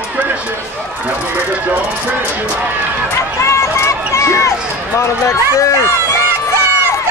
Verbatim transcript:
Finishes. Kevin McIntosh finishes. Yes. Come on, Alexis.